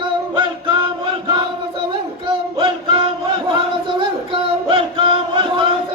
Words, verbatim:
Welcome, welcome, welcome, welcome, welcome, welcome, welcome, welcome.